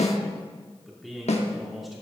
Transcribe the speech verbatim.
but being almost